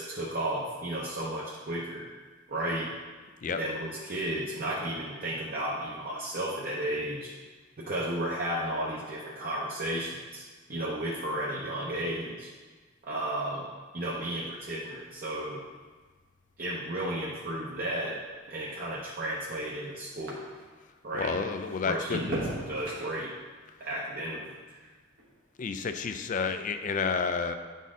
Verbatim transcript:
took off, you know, so much quicker, right? Yep. That was kids, and I can even think about even myself at that age, because we were having all these different conversations, you know, with her at a young age. Um, you know, me in particular. So it really improved that, and it kind of translated into school, right? Well, well that's good. Does, does great academically. You said she's uh, in a